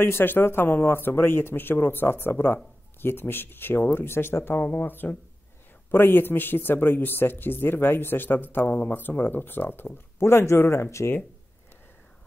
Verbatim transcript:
yüz səksən dörd tamamlamaq üçün. Bura yetmiş iki, bura otuz altısa, bura yetmiş iki olur. yüz səksən dörd tamamlamaq üçün. Bura yetmiş iki isə bura yüz səkkizdir və yüz səksən dörd tamamlamaq üçün burada otuz altı olur. Buradan görürəm ki,